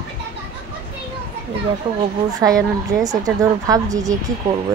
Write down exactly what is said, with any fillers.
এই দেখো গপুর সাজানোর ড্রেস, এটা ধরো ভাবছি যে কি করবো।